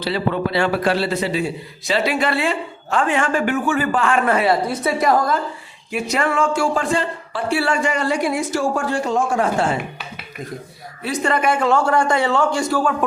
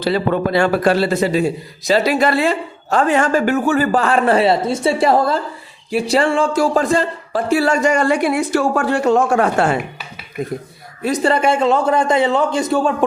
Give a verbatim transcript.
चलिए प्रॉपर यहाँ पे कर लेते सेटिंग सेटिंग कर लिए। अब यहाँ पे बिल्कुल भी बाहर ना है, तो इससे क्या होगा कि चेन लॉक के ऊपर से पत्ती लग जाएगा, लेकिन इसके ऊपर जो एक लॉक रहता है, देखिए इस तरह का एक लॉक रहता है, ये लॉक इसके ऊपर